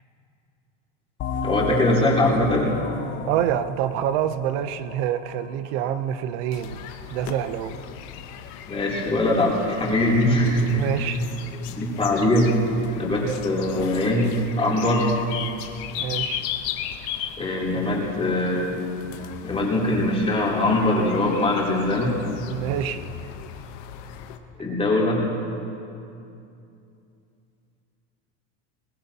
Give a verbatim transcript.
هو انت كده سهل عامة. اه يعني طب خلاص بلاش الهاء، خليك يا عم في العين. ده سهل اهو. ماشي، ولد عبد الحميد. ماشي. تعبير نبات آه، عين عنبر. ماشي. آه، نبات آه، نبات ممكن نمشيها عنبر اللي هو بمعنى زنزانة. ماشي. الدولة